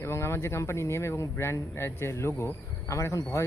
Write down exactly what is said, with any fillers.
এবং আমার যে কোম্পানি নেম এবং ব্র্যান্ড যে লোগো, আমার এখন ভয়